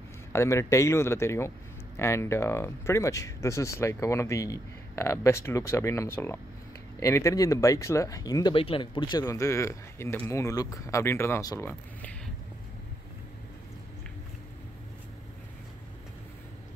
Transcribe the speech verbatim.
அதேமாதிரி டெய்லும் இதில் தெரியும். And pretty much this is like one of the best looks அப்படின்னு நம்ம சொல்லலாம். எனக்கு தெரிஞ்சு இந்த பைக்ஸில் இந்த பைக்கில் எனக்கு பிடிச்சது வந்து இந்த மூணு லுக் அப்படின்றத நான் சொல்லுவேன்.